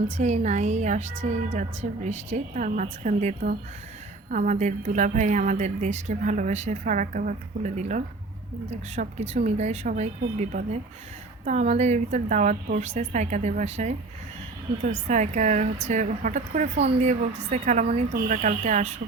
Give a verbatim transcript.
হচ্ছে নাই আসছে যাচ্ছে বৃষ্টি, তার মাঝখান দিয়ে তো আমাদের দুলাভাই আমাদের দেশকে ভালোবেসে ফারাক্কাবাদ খুলে দিল। সব কিছু মিলাই সবাই খুব বিপদে। তো আমাদের এর ভিতর দাওয়াত পড়ছে সাইকাদের বাসায়। তো সাইকার হচ্ছে হঠাৎ করে ফোন দিয়ে বলতেছে, খালামণি তোমরা কালকে আসো